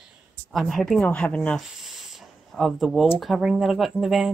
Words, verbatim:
I'm hoping I'll have enough of the wall covering that I got in the van